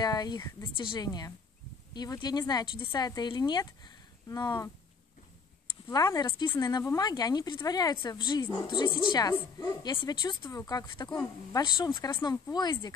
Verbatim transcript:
их достижения. И вот я не знаю, чудеса это или нет, но планы, расписанные на бумаге, они притворяются в жизнь вот уже сейчас. Я себя чувствую как в таком большом скоростном поезде,